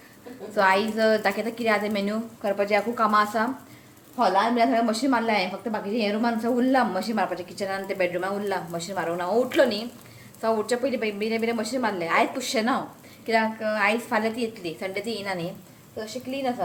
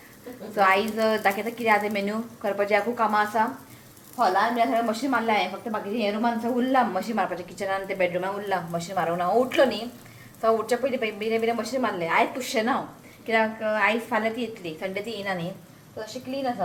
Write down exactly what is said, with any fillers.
So आयज दाखयता कितें आहा तें मेन्यू करपाचें. एकू कामां आसा. हॉलान बी सगळें मशीन मारला हांवें. फक्त बाकीचें हे रूमान उरला मशीन मारपाचें. किचनान ते बेडरुमान उरला मशीन मारूंक ना. उठलो न्ही सो उठच्या पयलीं बिरे बिरे मशीन मारलें. आयज पुसचें ना हांव कित्याक आयज फाल्यां ती येतली. संडे ती येयना न्ही. सो अशें क्लीन आसा.